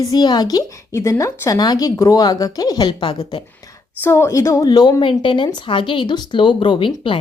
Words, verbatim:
ಈಸಿಯಾಗಿ ಇದನ್ನು ಚೆನ್ನಾಗಿ ಗ್ರೋ ಆಗೋಕ್ಕೆ ಹೆಲ್ಪ್ ಆಗುತ್ತೆ. ಸೊ ಇದು ಲೋ ಮೇಂಟೆನೆನ್ಸ್, ಹಾಗೆ ಇದು ಸ್ಲೋ ಗ್ರೋವಿಂಗ್ ಪ್ಲಾಂಟ್.